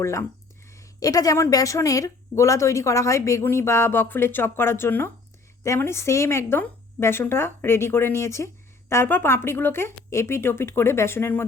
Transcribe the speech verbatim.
করলাম। এটা যেমন বেসনের গোলা তৈরি করা হয় বেগুনি বা বকফুলের চপ করার জন্য, তেমনই সেম একদম বেসনটা রেডি করে নিয়েছি। তারপর পাঁপড়িগুলোকে এপিট ওপিট করে বেসনের মধ্যে